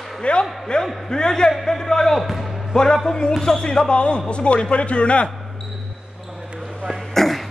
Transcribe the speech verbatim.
Leon, Leon, du gjør veldig bra jobb. Bare vær på motsatt side av ballen, og så går du inn på returene.